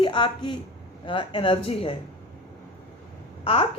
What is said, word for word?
आपकी एनर्जी है, आप